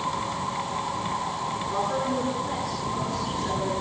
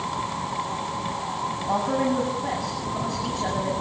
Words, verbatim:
offering the best of each other.